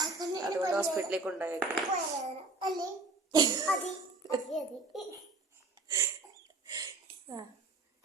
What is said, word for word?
അതുകൊണ്ട് ഹോസ്പിറ്റലിലേക്ക് കൊണ്ടുപോയേക്കും.